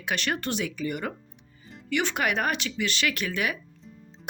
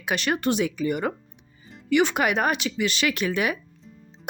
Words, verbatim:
kaşığı tuz ekliyorum. Yufkayı da açık bir şekilde